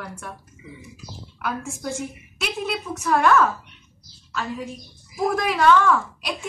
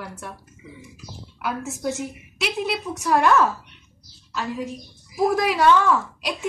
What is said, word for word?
भन्छ। अनि त्यसपछि त्यतिले पुग्छ र? अनि फेरि पुग्दैन, यति